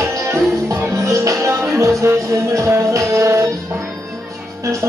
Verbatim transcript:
(no speech)